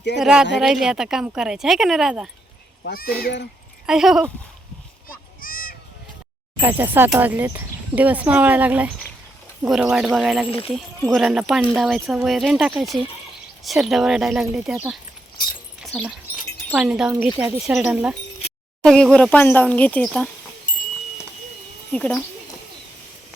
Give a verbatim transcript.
राधा राहिली आता काम करायचं आहे का ना राधा. अयो काच्या सात वाजलेत, दिवस मावळायला लागलाय. गुरं वाट बघायला लागली ती, गुरांना पाणी दावायचं, वैरण टाकायची, शरडा वरडायला लागली ती. आता चला पाणी दावून घेते आधी शरडांना. सगळी गुरं पाणी दावून घेते आता इकडं.